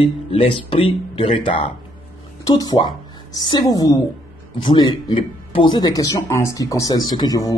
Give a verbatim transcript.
l'esprit de retard. Toutefois, si vous, vous voulez me poser des questions en ce qui concerne ce que je vous